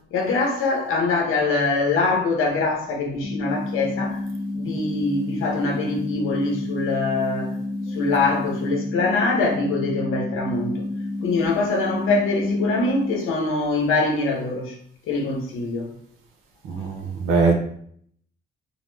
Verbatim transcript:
E a Grassa andate al largo da Grassa che è vicino alla chiesa, vi, vi fate un aperitivo lì sul, sul largo, sull'esplanada e vi godete un bel tramonto. Quindi una cosa da non perdere sicuramente sono i vari Miradores, te li consiglio. Beh,